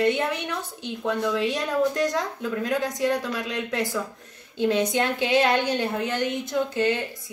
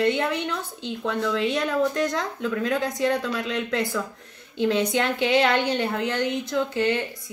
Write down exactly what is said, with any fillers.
Pedía vinos y cuando veía la botella, lo primero que hacía era tomarle el peso. Y me decían que alguien les había dicho que si